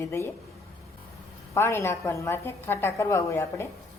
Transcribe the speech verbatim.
દઈએ. પાણી નાખવાનું માથે ખાટા કરવા હોય આપણે